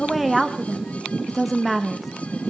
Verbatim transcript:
a way out for them. It doesn't matter.